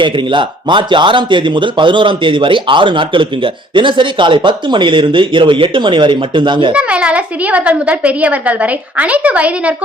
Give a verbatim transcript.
கேக்குறீங்களா? மார்ச் ஆறாம் தேதி முதல் பதினோராம் தேதி வரை ஆறு நாட்களுக்குங்க. தினசரி காலை பத்து மணியிலிருந்து இரவு எட்டு மணி வரை மட்டும்தாங்க. மேலாளர் சிறியவர்கள் முதல் பெரியவர்கள் வரை அனைத்து வயதினருக்கும்